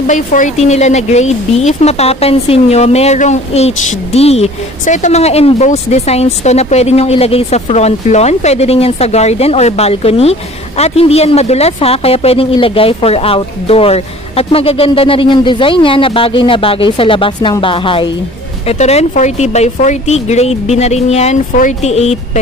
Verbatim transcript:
By forty nila na grade B, if mapapansin nyo, merong H D. So, ito mga embossed designs to na pwede nyong ilagay sa front lawn. Pwede rin yan sa garden or balcony. At hindi yan madulas ha, kaya pwedeng ilagay for outdoor. At magaganda na rin yung design niya na bagay na bagay sa labas ng bahay. Ito rin, forty by forty, grade B na rin yan, forty-eight pesos.